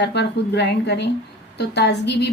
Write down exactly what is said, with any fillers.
पर खुद ग्राइंड करें तो ताजगी भी